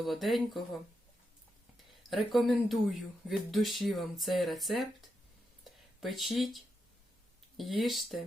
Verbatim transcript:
солоденького. Рекомендую від душі вам цей рецепт. Печіть, їжте.